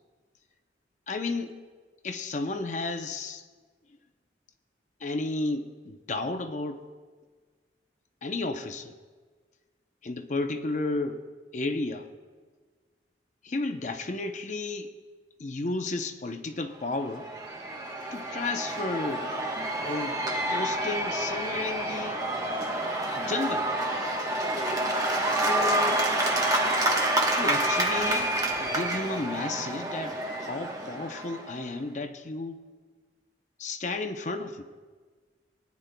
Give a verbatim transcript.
I mean, if someone has any doubt about any officer in the particular area, he will definitely use his political power to transfer or posting somewhere in the jungle. So to actually give him a message that how powerful I am, that you stand in front of me.